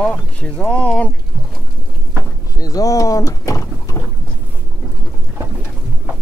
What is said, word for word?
Oh, she's on. She's on.